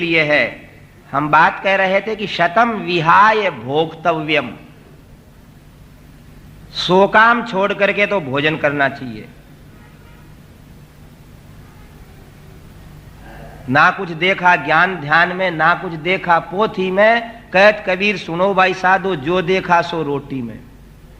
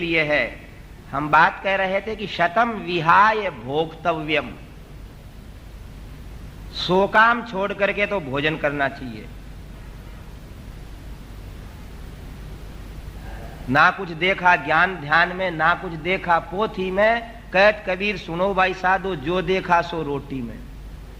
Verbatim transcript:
लिए है। हम बात कह रहे थे कि शतम विहाय भोक्तव्यम, सो काम छोड़ करके तो भोजन करना चाहिए। ना कुछ देखा ज्ञान ध्यान में, ना कुछ देखा पोथी में, कहत कबीर सुनो भाई साधो, जो देखा सो रोटी में।